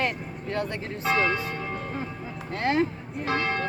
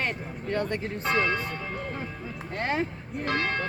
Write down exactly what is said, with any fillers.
Evet, biraz da gülümsüyoruz. He?